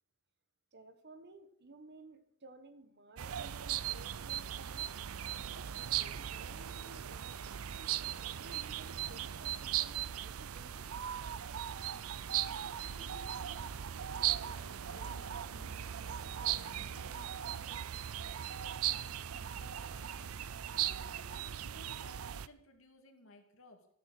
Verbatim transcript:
Terraforming? You mean turning Mars into a place like Earth? That's the mind blowing part. Have you even think of people try to do that? Yes, and they have started even producing microbes